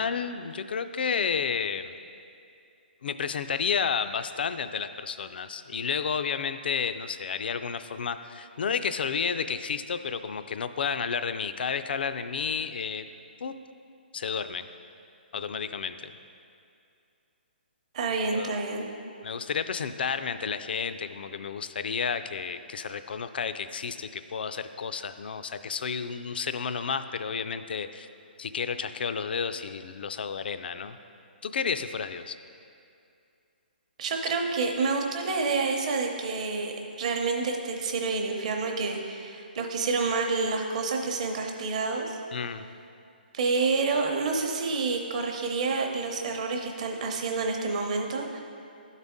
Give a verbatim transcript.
Al- Yo creo que me presentaría bastante ante las personas y luego obviamente, no sé, haría alguna forma, no de que se olviden de que existo, pero como que no puedan hablar de mí. Cada vez que hablan de mí, eh, ¡pup! Se duermen automáticamente. Está bien, está bien. Me gustaría presentarme ante la gente, como que me gustaría que, que se reconozca de que existo y que puedo hacer cosas, ¿no? O sea, que soy un, un ser humano más, pero obviamente si quiero chasqueo los dedos y los hago arena, ¿no? ¿Tú qué harías si fueras Dios? Yo creo que me gustó la idea esa de que realmente esté el cielo y el infierno y que los que hicieron mal las cosas que sean castigados, Mm, pero no sé si corregiría los errores que están haciendo en este momento.